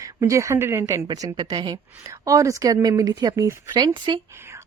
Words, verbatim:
मुझे hundred and ten percent पता है। और उसके बाद मैं मिली थी अपनी फ्रेंड से